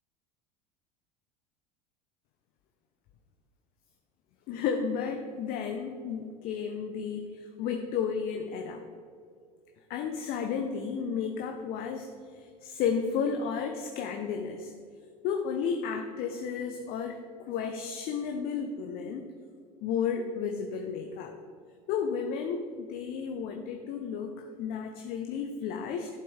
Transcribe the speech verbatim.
But then came the Victorian era, and suddenly makeup was sinful or scandalous. No, only actresses or questionable women wore visible makeup. No, women they wanted to look naturally flushed